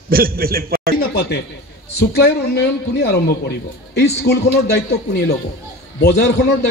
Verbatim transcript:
বেলেগ বেলেগ পাৰ্টি নাপাতে শুক্লায়ৰ উন্নয়ন কোনে আৰম্ভ কৰিব এই স্কুলখনৰ দায়িত্ব কোনে ল'ব বজাৰখনৰ